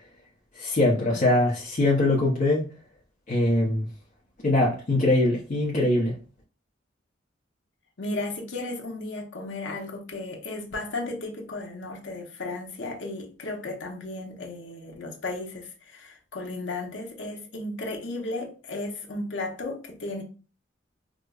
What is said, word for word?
Siempre, o sea, siempre lo compré. Eh, y nada, increíble, increíble. Mira, si quieres un día comer algo que es bastante típico del norte de Francia y creo que también eh, los países colindantes, es increíble, es un plato que tiene